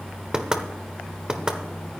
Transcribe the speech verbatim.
(no speech)